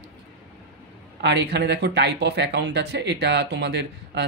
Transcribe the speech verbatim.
আর এখানে দেখো type of account আছে, এটা তোমাদের